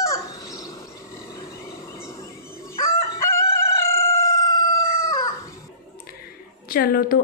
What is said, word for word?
चलो तो